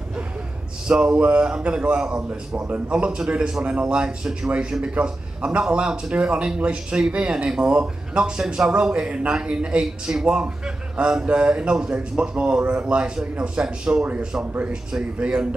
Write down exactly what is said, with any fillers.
So uh, I'm going to go out on this one, and I'd love to do this one in a live situation because I'm not allowed to do it on English T V anymore, not since I wrote it in nineteen eighty-one, and uh, in those days it was much more uh, like, you know, censorious on British T V, and